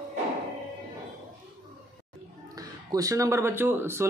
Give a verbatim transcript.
question number बच्चों सोलह